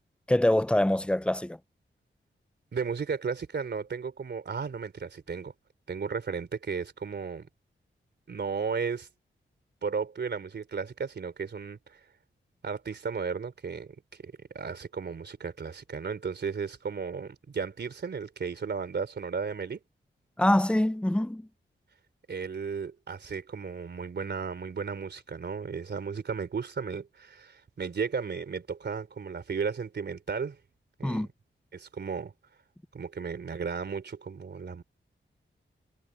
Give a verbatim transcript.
¿Qué te gusta de música clásica? De música clásica no tengo como, ah, no mentira, sí tengo. Tengo un referente que es como, no es propio de la música clásica, sino que es un artista moderno que, que hace como música clásica, ¿no? Entonces es como Jan Tiersen, el que hizo la banda sonora de Amelie. Ah, sí. Ujú. Él hace como muy buena, muy buena música, ¿no? Esa música me gusta, me, me llega, me, me toca como la fibra sentimental. Mm. eh, es como, como que me, me agrada mucho como la